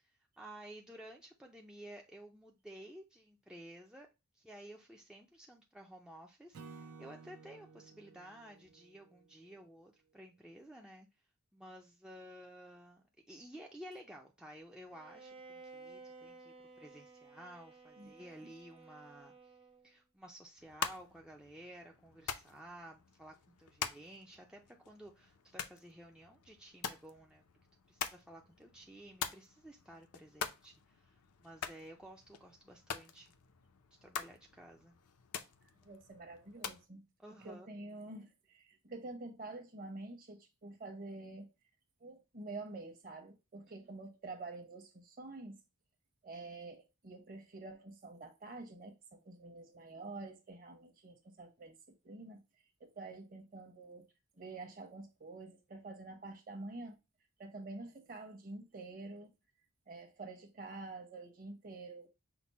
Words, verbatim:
Aí, durante a pandemia, eu mudei de empresa, que aí eu fui cem por cento para home office. Eu até tenho a possibilidade de ir algum dia ou outro para a empresa, né? Mas, ah, e, e é, e é legal, tá? Eu, eu acho que tem que ir, tu tem que ir pro presencial, fazer ali uma, uma social com a galera, conversar, falar com o teu gerente, até para quando tu vai fazer reunião de time é bom, né? Porque tu precisa falar com o teu time, precisa estar presente. Mas é, eu gosto, eu gosto bastante de trabalhar de casa. Deve ser maravilhoso. O que eu Aham. tenho, o que eu tenho tentado ultimamente é, tipo, fazer o meio a meio, sabe? Porque como eu trabalho em duas funções, é, e eu prefiro a função da tarde, né? Que são com os meninos maiores, que é realmente responsável pela disciplina, eu tô aí tentando ver, achar algumas coisas para fazer na parte da manhã, para também não ficar o dia inteiro é, fora de casa, o dia inteiro